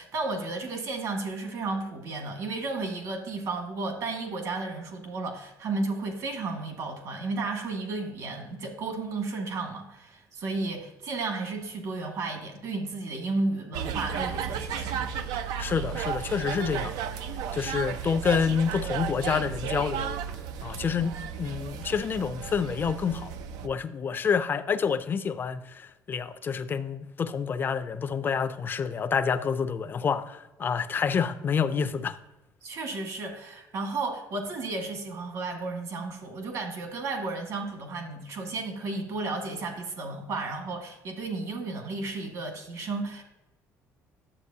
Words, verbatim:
但我觉得这个现象其实是非常普遍的，因为任何一个地方如果单一国家的人数多了，他们就会非常容易抱团，因为大家说一个语言，沟通更顺畅嘛。所以尽量还是去多元化一点，对你自己的英语文化。是的，是的，确实是这样，就是多跟不同国家的人交流啊，其实嗯，其实那种氛围要更好。我是我是还，而且我挺喜欢聊，就是跟不同国家的人、不同国家的同事聊大家各自的文化啊，还是蛮有意思的。确实是。然后我自己也是喜欢和外国人相处，我就感觉跟外国人相处的话，你首先你可以多了解一下彼此的文化，然后也对你英语能力是一个提升。